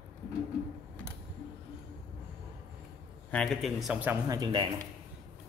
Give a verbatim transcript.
hai cái chân song song hai chân đàn.